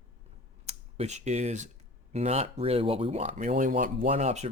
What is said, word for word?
which is not really what we want. We only want one observation.